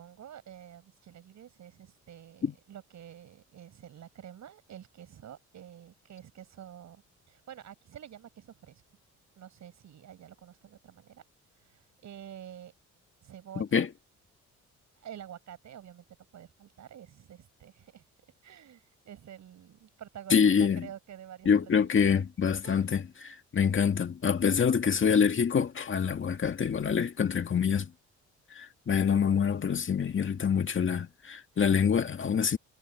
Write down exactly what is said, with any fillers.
pongo, eh, los chilaquiles es este lo que es la crema, el queso, eh, que es queso, bueno, aquí se le llama queso fresco, no sé si allá lo conozco de otra manera, eh, Ok. cebolla, el aguacate, obviamente no puede faltar, es este es el protagonista Sí, creo que de varios yo creo platillos. que bastante. Me encanta. A pesar de que soy alérgico al aguacate, bueno, alérgico entre comillas, vaya, no me muero, pero sí me irrita mucho la, la lengua. Aún así